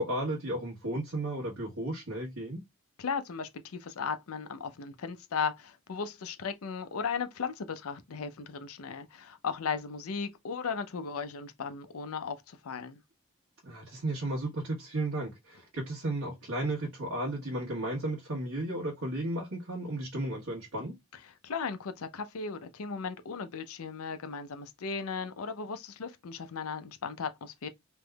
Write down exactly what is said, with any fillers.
Rituale, die auch im Wohnzimmer oder Büro schnell gehen? Klar, zum Beispiel tiefes Atmen am offenen Fenster, bewusstes Strecken oder eine Pflanze betrachten helfen drin schnell. Auch leise Musik oder Naturgeräusche entspannen, ohne aufzufallen. Ah, das sind ja schon mal super Tipps, vielen Dank. Gibt es denn auch kleine Rituale, die man gemeinsam mit Familie oder Kollegen machen kann, um die Stimmung zu entspannen? Klar, ein kurzer Kaffee- oder Teemoment ohne Bildschirme, gemeinsames Dehnen oder bewusstes Lüften schaffen eine entspannte Atmosphäre.